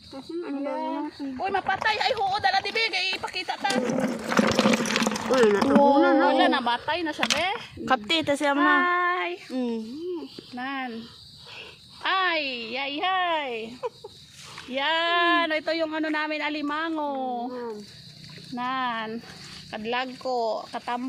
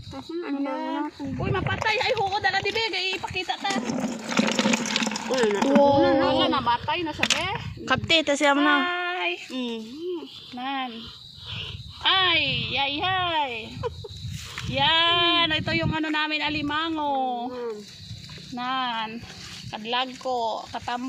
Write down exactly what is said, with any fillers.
Uy, mapatay. Ay, oo, dala dibig. Ay, ipakita ta. Uy, wow. Wala na, batay na sabi. Kapti, ito siya mo na. Ay. Mm. Nan. Ay, yay, yay. Yan, ito yung ano namin alimango. Nan. Kadlag ko. Katam